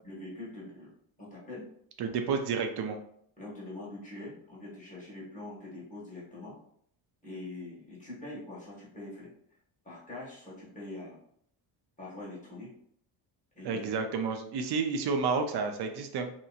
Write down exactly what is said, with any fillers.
le véhicule, te, on t'appelle. Te le dépose directement. Et on te demande où tu es, on vient te chercher les plans, on te dépose directement. Et, et tu payes, quoi. Soit tu payes par cash, soit tu payes euh, par voie électronique. Et, Exactement. Ici, ici au Maroc, ça, ça existe. Hein.